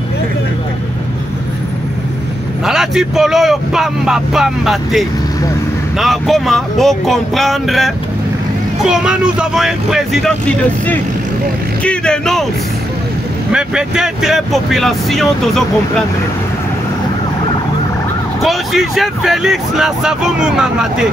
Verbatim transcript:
nalati polo oyo pamba pamba te na koma pour comprendre comment nous avons un président qui décide, qui dénonce, mais peut-être la population doit comprendre. Quand juger Félix na savons mon